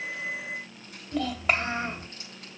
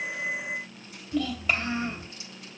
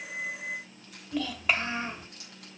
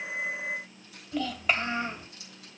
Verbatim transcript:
Mecca